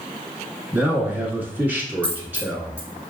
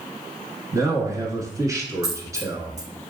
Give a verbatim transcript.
Now I have a fish story to tell.